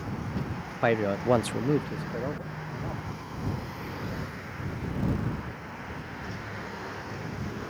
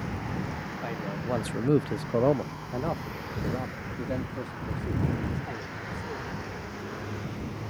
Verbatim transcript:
Five-year-old. Once removed his Corolla. I know.